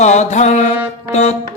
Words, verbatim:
রাধা তত্ত্ব